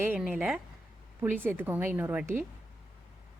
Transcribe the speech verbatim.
எண்ணெயில் புளி சேர்த்துக்கோங்க இன்னொரு வாட்டி.